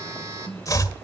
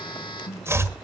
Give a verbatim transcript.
(no speech)